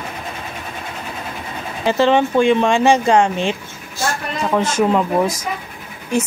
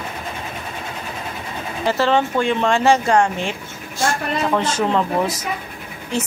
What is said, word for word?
Ito naman po yung mga nagamit sa consumables.